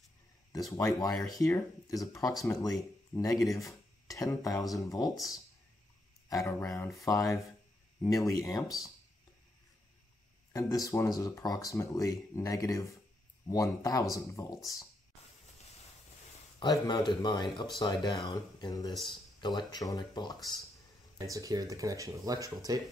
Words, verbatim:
This white wire here is approximately negative ten thousand volts at around five milliamps. And this one is approximately negative one thousand volts. I've mounted mine upside down in this electronic box and secured the connection with electrical tape.